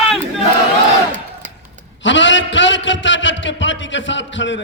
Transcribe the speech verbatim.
हमारे कार्यकर्ता डट के पार्टी के साथ खड़े रहे।